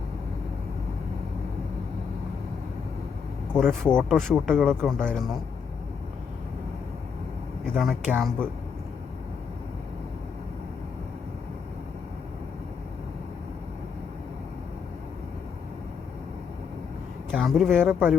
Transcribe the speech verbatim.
കുറേ ഫോട്ടോഷൂട്ടുകളൊക്കെ ഉണ്ടായിരുന്നു. ഇതാണ് ക്യാമ്പ്. ക്യാമ്പിൽ വേറെ പരി